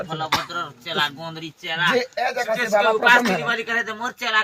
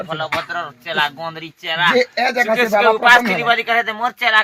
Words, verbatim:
फलभद्र चेला गोंदरी चेला उपास दिवाली करे मोर चेला